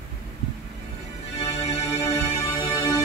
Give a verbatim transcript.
(no speech)